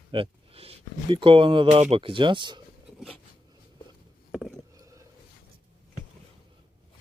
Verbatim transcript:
Evet. Bir kovana daha bakacağız.